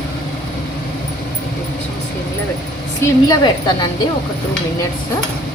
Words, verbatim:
కొంచెం స్లిమ్లో స్లిమ్లో పెడతానండి ఒక టూ మినిట్స్.